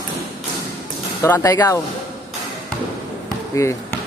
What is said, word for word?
Turuan tayo ikaw. Sige.